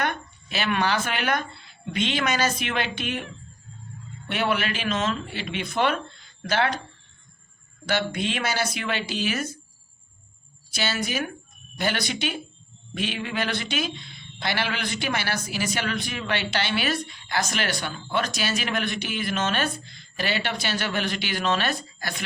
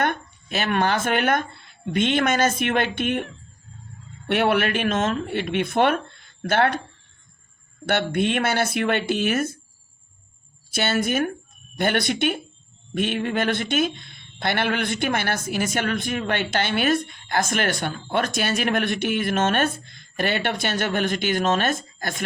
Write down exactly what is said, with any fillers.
m mass ରହିଲା v minus u by t we have already known it before that the v minus u by t is change in velocity v velocity final velocity minus initial velocity by time is acceleration or change in velocity is known as rate of change of velocity is known as acceleration.